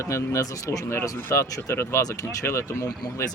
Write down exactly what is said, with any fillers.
Незаслужений результат, чотири два закінчили, тому могли